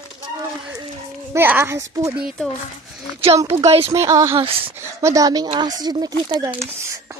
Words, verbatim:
May ahas po dito. Diyan po guys, may ahas. Madaming ahas dyan nakita guys.